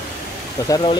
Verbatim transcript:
José Robles.